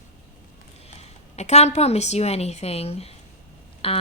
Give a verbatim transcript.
I can't promise you anything.